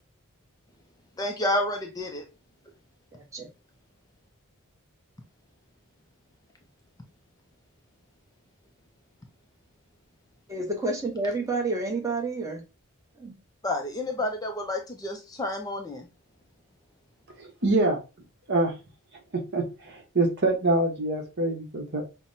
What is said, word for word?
Thank you. I already did it. Gotcha. Is the question for everybody or anybody or? Anybody, anybody that would like to just chime on in? Yeah. Uh, this technology, that's crazy sometimes.